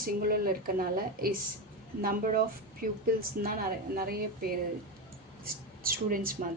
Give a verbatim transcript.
சிங்குலரில் இருக்கனால is number of pupils தான் நிறைய நிறைய பேர் ஸ்டூடெண்ட்ஸ் மாதிரி.